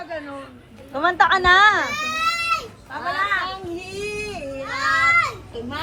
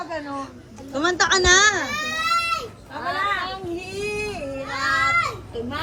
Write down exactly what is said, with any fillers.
Kumanta ka na! Ang hirap!